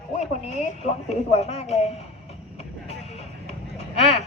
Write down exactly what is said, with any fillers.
อุ้ยคนนี้ลงสีสวยมากเลยอ่ะ